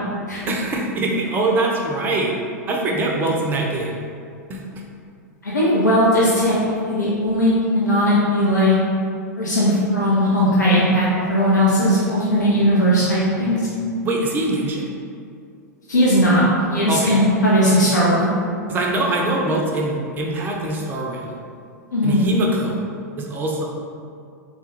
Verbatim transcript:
Oh, that's right. I forget Welt's in that game. I think Welt is technically the only canonically like person from Honkai and everyone else's alternate universe type things. Wait, is he Genshin? He is not. He is okay. in obviously Star Rail. Because I know I know Welt's in Impact and Star Rail. Mm-hmm. And Himiko is also.